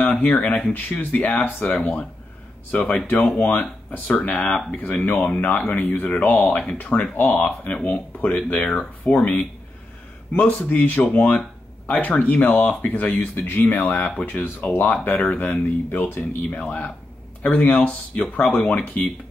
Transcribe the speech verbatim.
down here and I can choose the apps that I want. So if I don't want a certain app because I know I'm not going to use it at all, I can turn it off and it won't put it there for me. Most of these you'll want, I turn email off because I use the Gmail app, which is a lot better than the built-in email app. Everything else you'll probably want to keep.